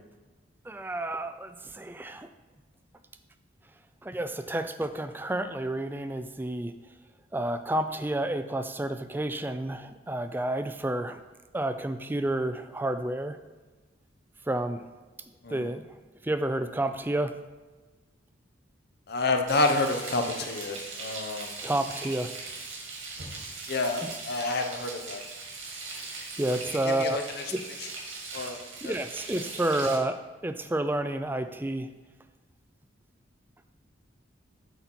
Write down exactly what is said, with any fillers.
Uh, let's see. I guess the textbook I'm currently reading is the uh, CompTIA A plus certification uh, guide for uh, computer hardware from the, have you ever heard of CompTIA? I have not heard of CompTIA. Um, CompTIA. Yeah, I haven't heard of that. Yeah, it's, Can you uh, give me like an explanation? Or, yes, it's for, uh, it's for learning I T.